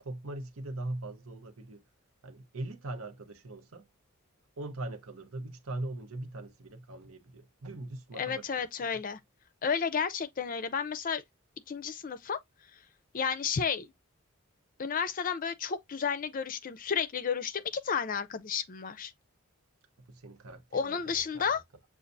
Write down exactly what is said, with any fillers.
kopma riski de daha fazla olabiliyor. Hani elli tane arkadaşın olsa on tane kalır da üç tane olunca bir tanesi bile kalmayabiliyor. Dümdüz Evet matematik evet aslında. öyle. Öyle gerçekten öyle. Ben mesela ikinci sınıfım. Yani şey üniversiteden böyle çok düzenli görüştüğüm, sürekli görüştüğüm iki tane arkadaşım var. Bu senin karakterinle Onun de dışında kaynaklı.